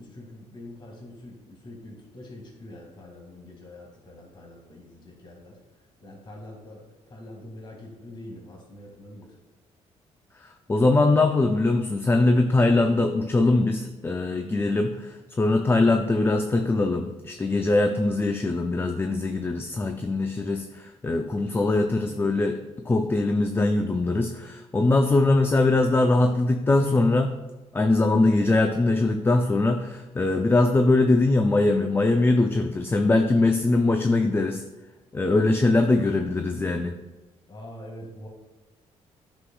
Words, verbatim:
Çünkü benim karşıma sürekli, sürekli YouTube'da şey çıkıyor yani Tayland'ın gece hayatı falan, Tayland'da izleyecek yerler. Yani Tayland'da, Tayland'ı merak etmiyor değilim, aslında yapılabilir. O zaman ne yapalım biliyor musun? Seninle bir Tayland'a uçalım biz, e, gidelim. Sonra Tayland'da biraz takılalım. İşte gece hayatımızı yaşayalım. Biraz denize gireriz, sakinleşiriz. E, kumsala yatarız, böyle kokteylimizden yudumlarız. Ondan sonra mesela biraz daha rahatladıktan sonra, aynı zamanda gece hayatını yaşadıktan sonra e, biraz da böyle dedin ya Miami. Miami'ye de uçabiliriz. Hem belki Messi'nin maçına gideriz. E, öyle şeyler de görebiliriz yani. Aa evet, o